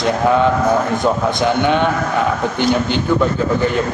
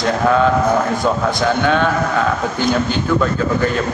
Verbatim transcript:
nasihat, mau'izah hasanah. Ha, pentingnya begitu bagi orang yang